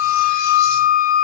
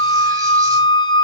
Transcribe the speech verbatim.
(no speech)